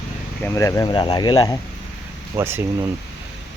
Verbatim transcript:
camera બેમેરા લાગેલા છે વોશિંગનું